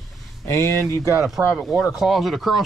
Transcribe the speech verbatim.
And you've got a private water closet across